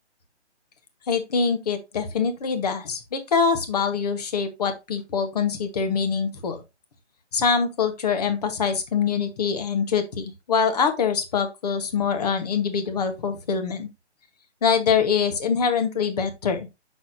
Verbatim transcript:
I think it definitely does because values shape what people consider meaningful. Some culture emphasize community and duty, while others focus more on individual fulfillment. Neither is inherently better.